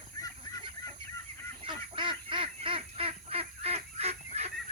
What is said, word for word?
(no speech)